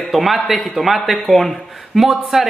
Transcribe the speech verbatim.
tomate, jitomate con mozzarella.